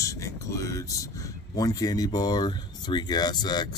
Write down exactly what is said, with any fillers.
includes one candy bar, three gas X,